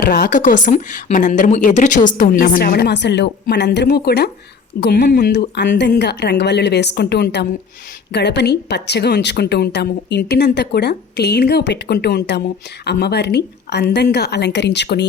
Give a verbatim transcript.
రాక కోసం మనందరము ఎదురు చూస్తూ ఉన్నాము. శ్రావణ మాసంలో మనందరము కూడా గుమ్మం ముందు అందంగా రంగవల్లులు వేసుకుంటూ ఉంటాము, గడపని పచ్చగా ఉంచుకుంటూ ఉంటాము, ఇంటినంతా కూడా క్లీన్గా పెట్టుకుంటూ ఉంటాము, అమ్మవారిని అందంగా అలంకరించుకొని